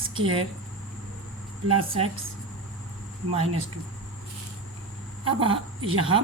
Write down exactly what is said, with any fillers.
Square plus x minus two. अब यहाँ